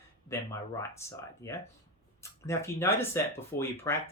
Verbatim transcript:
than my right side, yeah? Now, if you notice that before you practice,